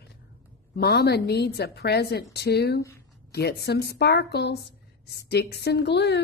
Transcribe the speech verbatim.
Mama needs a present too. Get some sparkles, sticks and glue.